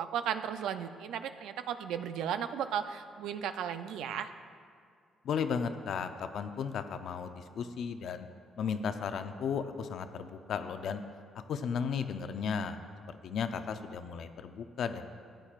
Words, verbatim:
Aku akan terus lanjutin, tapi ternyata kalau tidak berjalan aku bakal hubungin Kakak lagi ya. Boleh banget Kak, kapanpun Kakak mau diskusi dan meminta saranku, aku sangat terbuka loh dan aku seneng nih dengernya. Sepertinya Kakak sudah mulai terbuka dan